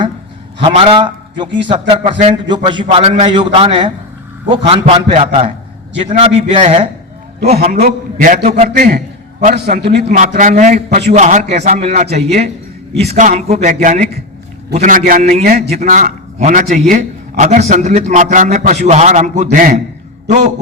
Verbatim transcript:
हमारा जो कि सत्तर परसेंट जो पशुपालन में योगदान है वो खान पान पे आता है। जितना भी व्यय है तो हम लोग व्यय तो करते हैं, पर संतुलित मात्रा में पशु आहार कैसा मिलना चाहिए इसका हमको वैज्ञानिक उतना ज्ञान नहीं है जितना होना चाहिए। अगर संतुलित मात्रा में पशु आहार हमको दें तो